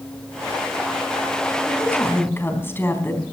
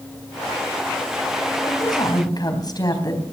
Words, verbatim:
And comes Jardin.